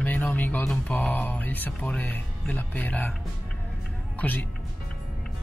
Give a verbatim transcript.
Almeno mi godo un po' il sapore della pera così.